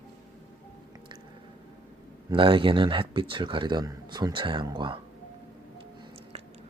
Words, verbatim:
나에게는 햇빛을 가리던 손차양과